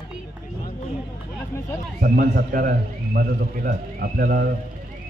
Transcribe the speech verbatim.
सन्मान सत्कार माझा जो केला आपल्याला